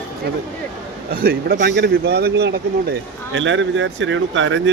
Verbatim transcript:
അതെ അതെ ഇവിടെ ഭയങ്കര വിവാദങ്ങൾ നടക്കുന്നുണ്ടേ എല്ലാവരും വിചാരിച്ച് രേണു കരഞ്ഞ്